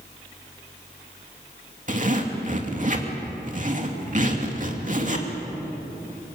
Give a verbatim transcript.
(no speech)